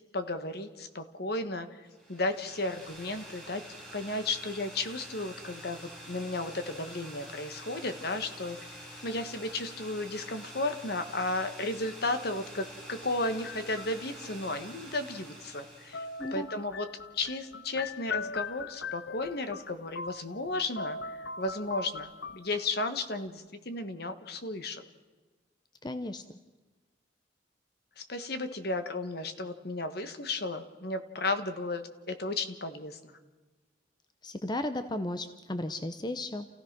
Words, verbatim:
поговорить спокойно, дать все аргументы, дать понять, что я чувствую, вот когда вот на меня вот это давление происходит, да, что, ну, я себя чувствую дискомфортно, а результата вот как какого они хотят добиться, ну, они не добьются. Да. Поэтому вот чес честный разговор, спокойный разговор, и, возможно возможно, есть шанс, что они действительно меня услышат. Конечно. Спасибо тебе огромное, что вот меня выслушала. Мне правда было эт это очень полезно. Всегда рада помочь. Обращайся еще.